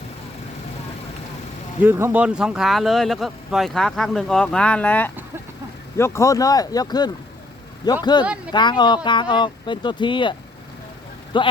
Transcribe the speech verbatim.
ยืนข้างบนสองขาเลยแล้วก็ปล่อยขาข้างหนึ่งออกงานแล้วยกขึ้นเลยยกขึ้นยกขึ้นกลางออกกลางออกเป็นตัวทีอ่ะ